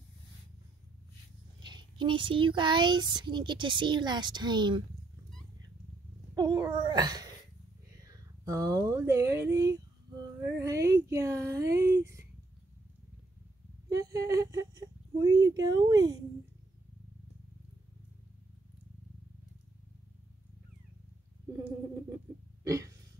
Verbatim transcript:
Can I see you guys? I didn't get to see you last time. Oh, there they are. Hey, guys. Where are you going?